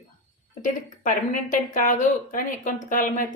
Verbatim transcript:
అంటే ఇది పర్మనెంట్ అని కాదు, కానీ కొంతకాలం అయితే